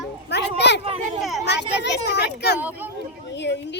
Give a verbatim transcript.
master master welcome